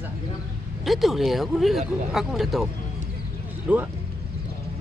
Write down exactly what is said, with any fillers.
Dah tahu ni, aku aku aku dah tahu. Dua.